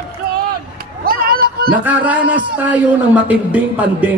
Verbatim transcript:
Nakaranas tayo ng matinding pandemya.